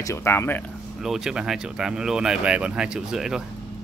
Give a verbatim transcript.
triệu tám đấy, lô trước là hai triệu tám, lô này về còn hai triệu rưỡi thôi.